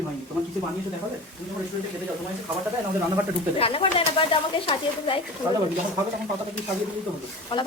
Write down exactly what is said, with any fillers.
তোমার কিছু বানিয়েছো দেখাবে? তুমি যখন রেস্টুরেন্টে খেতে যাও তোমার এসে খাবারটা দেয় না, আমাদের রান্নাঘরটা ঢুকতে দেয়। রান্নাঘর দেয় না, বাট আমাকে সাজিয়ে তো দেয়। যখন খাবে তখন পাতাটা কি সাজিয়ে দিতে হবে।